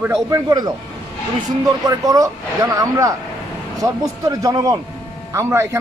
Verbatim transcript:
এটা ওপেন করে দাও, তুমি সুন্দর করে করো, যেন আমরা সর্বস্তরের জনগণ আমরা এখানে